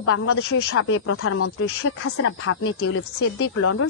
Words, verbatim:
বাংলাদেশের সাবেক প্রধানমন্ত্রী শেখ হাসিনা ভাগ্নে টিউলিপ সিদ্দিক লন্ডন